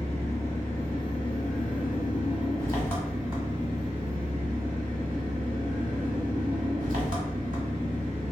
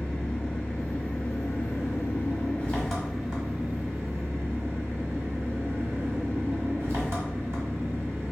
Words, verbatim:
(no speech)